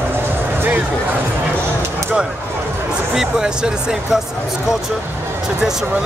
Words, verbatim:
Good. It's the people that share the same customs, culture, tradition, religion.